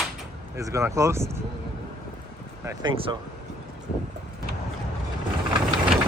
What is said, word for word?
Is it gonna close? I think so.